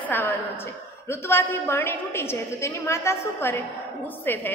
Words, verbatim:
થવાનો છે. રૂતવાથી બરણી તૂટી જાય તો તેની માતા શું કરે? ગુસ્સે થાય.